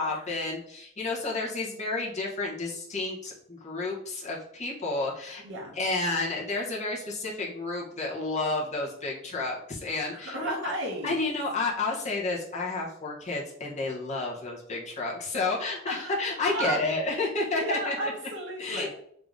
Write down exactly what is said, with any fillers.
and you know, so there's these very different distinct groups of people, Yeah. and there's a very specific group that love those big trucks, and Right. and you know, I, I'll say this: I have four kids, and they love those big trucks, so I get Yeah, it. absolutely.